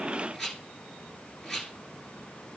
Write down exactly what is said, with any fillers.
(no speech)